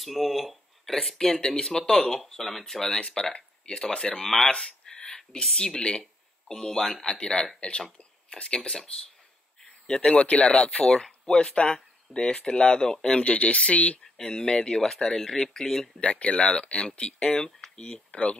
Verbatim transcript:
mismo recipiente, mismo todo, solamente se van a disparar. Y esto va a ser más visible cómo van a tirar el champú. Así que empecemos. Ya tengo aquí la RAV cuatro puesta. De este lado M J J C, en medio va a estar el Rip Clean, de aquel lado M T M y Rogue